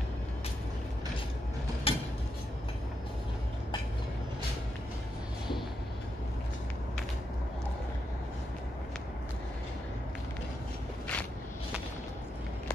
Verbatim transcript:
(no speech)